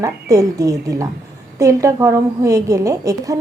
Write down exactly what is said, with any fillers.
তেল দিয়ে দিলাম। তেলটা গরম হয়ে গেলে এখানে